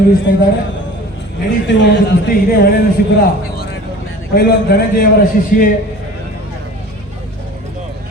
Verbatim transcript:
ನಡೀತಿರುವ ಕುಸ್ತಿ ಇದೇ ಹೊಳೆನರಸೀಪುರ ಪೈಲ್ವಾನ್ ಧನಂಜಯ ಅವರ ಶಿಷ್ಯೆ